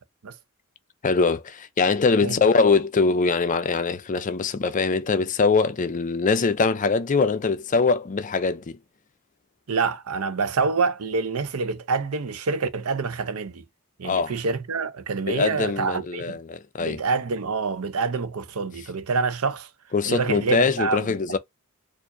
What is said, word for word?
بس. حلو أوي. يعني انت اللي بتسوق وت... يعني مع... يعني خلينا عشان بس ابقى فاهم، انت اللي بتسوق للناس اللي بتعمل الحاجات دي ولا انت بتسوق بالحاجات دي؟ لا، انا بسوق للناس اللي بتقدم، للشركه اللي بتقدم الخدمات دي. يعني في اه، شركه اكاديميه بتقدم تعليم ال... ايوه، بتقدم اه بتقدم الكورسات دي، فبالتالي انا الشخص اللي كورسات باكج لهم مونتاج وجرافيك بقى. ديزاين.